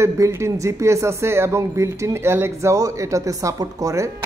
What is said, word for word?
Built in GPS আছে এবং built in অ্যালেক্সাও এটাতে সাপোর্ট করে।